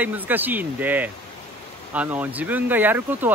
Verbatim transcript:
難しいんで、あの自分がやることは